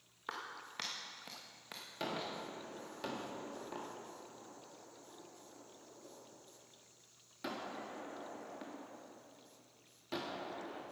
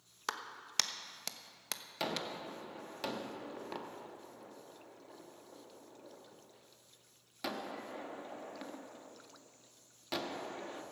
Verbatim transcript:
(no speech)